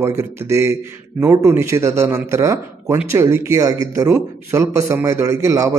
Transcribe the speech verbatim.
ವಾಗಿರುತ್ತದೆ. ನೋಟು ನಿಷೇಧದ ನಂತರ ಕೊಂಚ ಇಳಿಕೆಯಾಗಿದ್ದರೂ ಸ್ವಲ್ಪ ಸಮಯದೊಳಗೆ ಲಾಭ